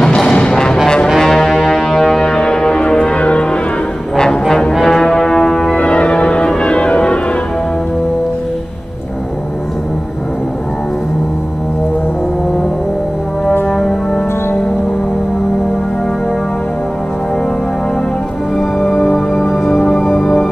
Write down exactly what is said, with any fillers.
(no speech)